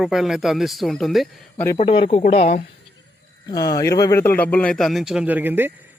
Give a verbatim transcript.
రూపాయలను అయితే అందిస్తూ ఉంటుంది. మరి ఇప్పటి వరకు కూడా ఇరవై విడతల డబ్బులను అయితే అందించడం జరిగింది.